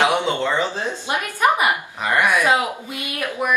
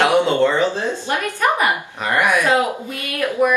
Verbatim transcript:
Telling the world this? Let me tell them. All right. So we were